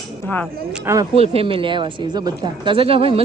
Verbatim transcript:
હા અમે full family આવ્યા છીએ જો બધા કાજે ભાઈ